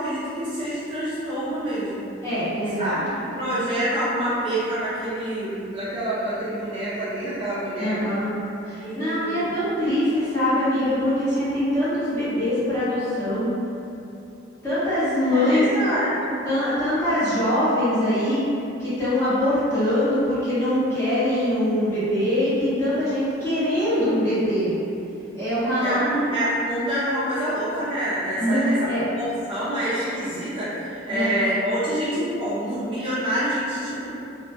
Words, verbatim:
acredito que seja transtorno mesmo. É, exato. Projeta alguma perca daquele, daquela, daquele boneco ali, daquela boneca. Uhum. Não, e é tão triste, sabe, amiga? Porque assim, tem tantos bebês para adoção, tantas mães, tantas jovens aí que estão abortando porque não querem um bebê, tem tanta gente querendo um bebê. É uma. É, é, o mundo é uma coisa louca, né? Essa, hum, essa é. proporção é esquisita. É, um monte de gente, milionários, gente, tipo,